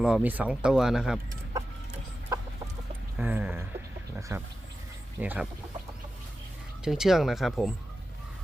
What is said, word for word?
รอมีสองตัวนะครับอ่านะครับนี่ครับเชื่องๆนะครับผม